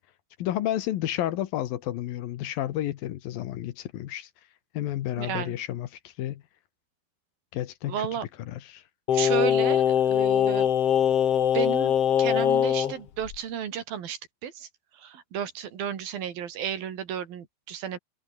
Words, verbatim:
Çünkü daha ben seni dışarıda fazla tanımıyorum. Dışarıda yeterince zaman geçirmemişiz. Hemen beraber Yani yaşama fikri gerçekten kötü valla bir karar. şöyle e, benim Kerem'le işte dört sene önce tanıştık biz. Dört, dördüncü seneye giriyoruz. Eylül'de dördüncü sene